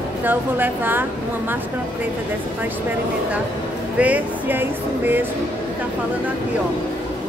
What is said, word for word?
Então eu vou levar uma máscara preta dessa para experimentar, ver se é isso mesmo que está falando aqui, ó.